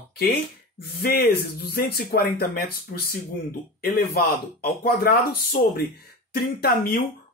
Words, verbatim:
ok? Vezes duzentos e quarenta metros por segundo elevado ao quadrado sobre trinta mil